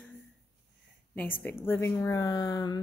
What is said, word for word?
Nice big living room.